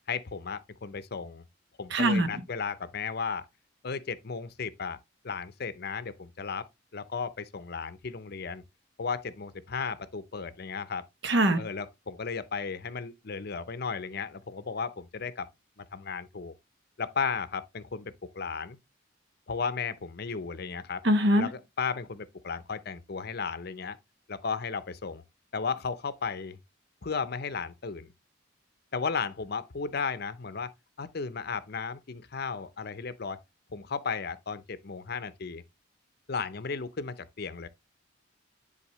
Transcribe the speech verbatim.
ให้ผมอะเป็นคนไปส่ง ผมคก็่เลยนัดะ เวลากับแม่ว่า เออ เจ็ดโมงสิบ อะ หลานเสร็จนะ เดี๋ยวผมจะรับ แล้วก็ไปส่งหลานที่โรงเรียน เพราะว่า เจ็ดโมงสิบห้า ประตูเปิด ไรเงี้ยครับ ค่เอะ อ แล้วผมก็เลยจะไปให้มันเหลือ ๆ ไว้หน่อย ไรเงี้ย แล้วผมก็บอกว่า ผมจะได้กลับมาทำงานถูก แล้วป้าอะครับเป็นคนไปปลุกหลาน เพราะว่าแม่ผมไม่อยู่ อะไรเงี้ยครับ อะฮแล้วะ ก็ป้าเป็นคนไปปลุกหลาน คอยแต่งตัวให้หลาน ไรเงี้ย แล้วก็ให้เราไปส่ง แต่ว่าเขาเข้าไปเพื่อไม่ให้หลานตื่น แต่ว่าหลานผมอะพูดได้นะ เหมือนว่า "อา ตื่นมาอาบน้ำ กินข้าว อะไรให้เรียบร้อย" ผมเข้าไปอะตอน เจ็ดโมงห้า นาที หลานยังไม่ได้ลุกขึ้นมาจากเตียงเลย